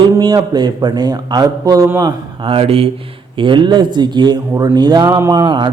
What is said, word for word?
அருமையாக ப்ளே பண்ணி அற்புதமாக ஆடி எல்எஸ்சிக்கு ஒரு நிதானமான